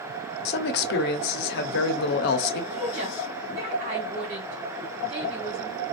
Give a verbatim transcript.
Some experiences have very little else. Yes, that I wouldn't. Davey was a